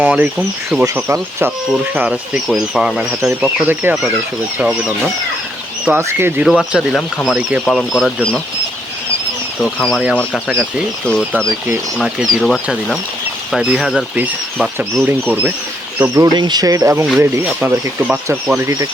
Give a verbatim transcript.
আসসালামু আলাইকুম, শুভ সকাল। চাঁদপুর শাহরাস্তি কোয়েল ফার্মের হাজারের পক্ষ থেকে আপনাদের শুভেচ্ছা অভিনন্দন। তো আজকে জিরো বাচ্চা দিলাম খামারিকে পালন করার জন্য। তো খামারি আমার কাছাকাছি, তো তাদেরকে ওনাকে জিরো বাচ্চা দিলাম প্রায় দুই হাজার পিস বাচ্চা ব্রুডিং করবে। তো ব্রুডিং শেড এবং রেডি। আপনাদেরকে একটু বাচ্চার কোয়ালিটিটা